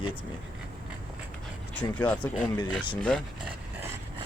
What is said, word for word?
yetmiyor. Çünkü artık on bir yaşında